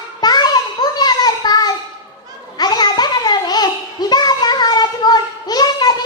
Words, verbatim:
தாயன் பூமியாவர் பால் அதனால தான் நல்லவே இதாத ஹாரத் மோட் இளநதி